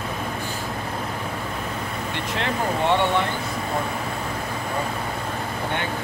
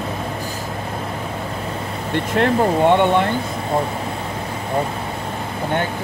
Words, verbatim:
The chamber water lines are, are connected